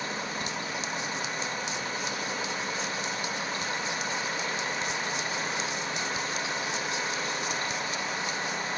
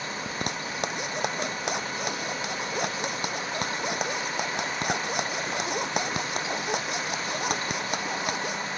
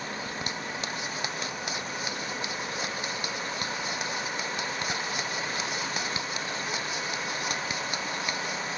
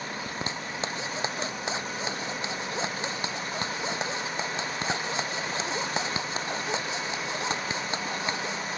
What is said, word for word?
(no speech)